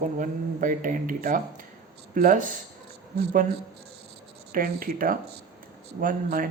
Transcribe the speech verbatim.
upon one by tan theta plus one tan theta one minus